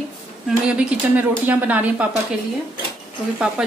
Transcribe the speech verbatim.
mummy अभी kitchen में रोटियां बना रही हैं पापा के लिए, क्योंकि पापा